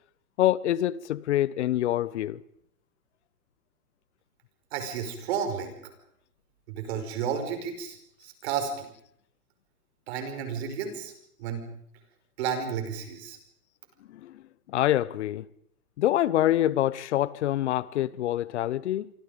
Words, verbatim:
Or is it separate in your view? I see a strong link because geology teaches scarcity, timing, and resilience when planning legacies. I agree. Though I worry about short term market volatility,